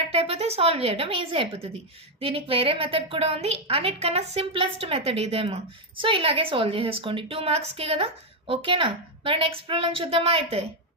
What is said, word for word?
Correct అయిపోతే solve చేయడం easy అయిపోతుంది. దీనికి వేరే మెథడ్ కూడా ఉంది, అన్నిటికన్నా సింప్లెస్ట్ మెథడ్ ఇదేమో. సో ఇలాగే సాల్వ్ చేసేసుకోండి, టూ మార్క్స్కి కదా, ఓకేనా. మరి నెక్స్ట్ ప్రాబ్లం చూద్దామా అయితే.